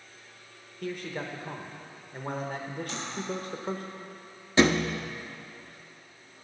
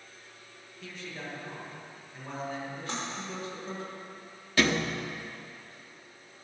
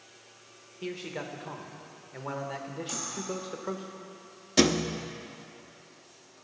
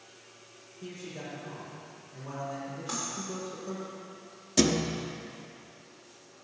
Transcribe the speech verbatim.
He or she got the call, and while in that condition, two boats approached them.